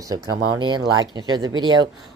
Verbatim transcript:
So come on in, like and share the video.